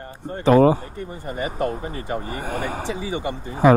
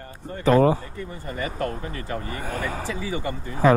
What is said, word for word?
所以懂咯。你基本上你一度跟住就已經，我哋即係呢度咁短。